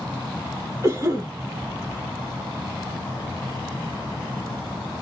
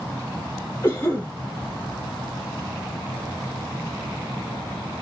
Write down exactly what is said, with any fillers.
(no speech)